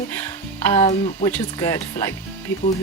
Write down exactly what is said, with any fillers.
um, which is good for like people who